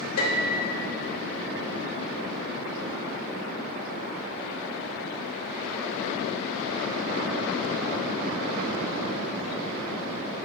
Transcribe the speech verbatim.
(no speech)